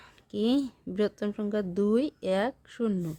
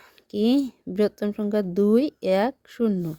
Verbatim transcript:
কি বৃহত্তম সংখ্যা দুই এক শূন্য।